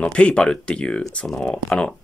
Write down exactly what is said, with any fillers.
のペイパルっていう、その、あの、